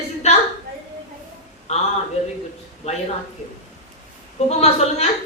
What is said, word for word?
சித்தா? ஆ very good. வைராக்கியம். குப்பமா சொல்லுங்க.